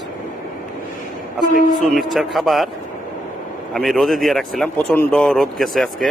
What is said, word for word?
আজকে কিছু মিক্সচার খাবার আমি রোদে দিয়ে রাখছিলাম, প্রচন্ড রোদ গেছে আজকে।